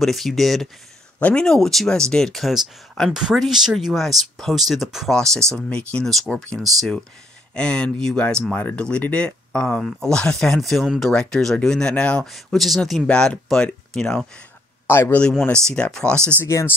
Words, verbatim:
But if you did, let me know what you guys did, because I'm pretty sure you guys posted the process of making the Scorpion suit, and you guys might have deleted it. Um, a lot of fan film directors are doing that now, which is nothing bad, but, you know, I really want to see that process again.